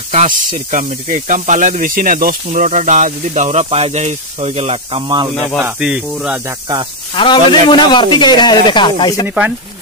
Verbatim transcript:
আকাশ income এদিকে কাম পালে বেশি না দশ পনেরোটা যদি দাহরা পায় যায় হয়ে গেল কামাল পুরা ঝাক্কাস আর আমাদের মুনা ভর্তি কই রहा है देखा कैसे नहीं पान